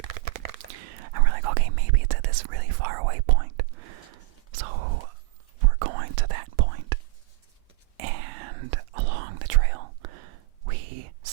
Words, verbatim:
And we're like, okay, maybe it's at this really far away point. So we're going to that point, and along the trail, we